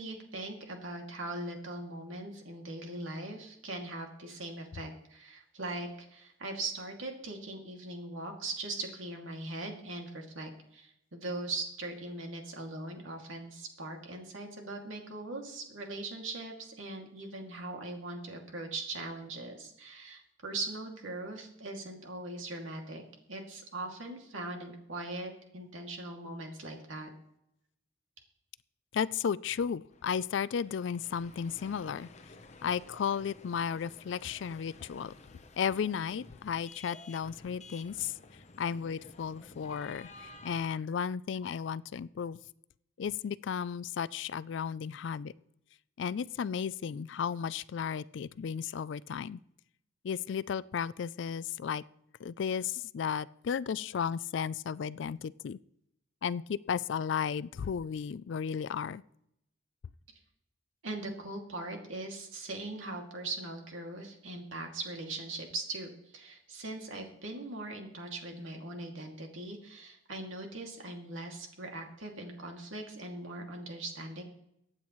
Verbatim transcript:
You think about how little moments in daily life can have the same effect. Like, I've started taking evening walks just to clear my head and reflect. Those thirty minutes alone often spark insights about my goals, relationships, and even how I want to approach challenges. Personal growth isn't always dramatic, it's often found in quiet, intentional moments like that. That's so true. I started doing something similar. I call it my reflection ritual. Every night, I jot down three things I'm grateful for and one thing I want to improve. It's become such a grounding habit. And it's amazing how much clarity it brings over time. It's little practices like this that build a strong sense of identity and keep us alive who we really are. And the cool part is seeing how personal growth impacts relationships too. Since I've been more in touch with my own identity, I notice I'm less reactive in conflicts and more understanding.